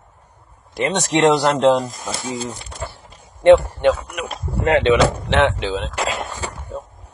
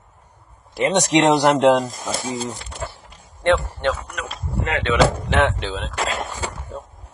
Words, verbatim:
Damn mosquitoes, I'm done. Fuck you. Nope, nope, nope. Not doing it. Not doing it.